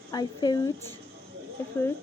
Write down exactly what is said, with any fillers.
I felt, I felt